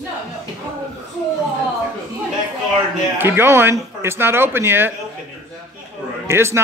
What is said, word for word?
No, no. Oh, cool. That card now. Keep going. It's not open yet. It's not.